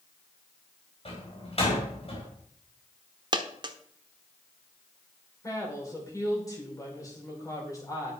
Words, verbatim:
Travels appealed to by Missus McCarver's eye.